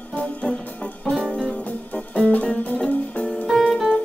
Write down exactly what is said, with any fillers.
(no speech)